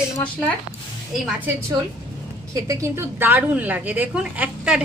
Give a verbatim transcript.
তেল মশলার এই মাছের ঝোল খেতে কিন্তু দারুণ লাগে। দেখুন একটা